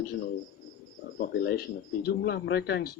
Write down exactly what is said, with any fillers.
Jumlah mereka yang